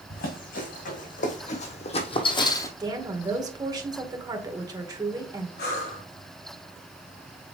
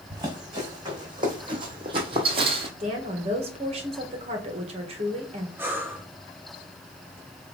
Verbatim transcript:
Stand on those portions of the carpet which are truly empty.